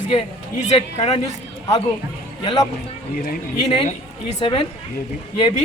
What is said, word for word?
E Z Kannada news ಹಾಗೂ ಎಲ್ಲ E nine E seven A B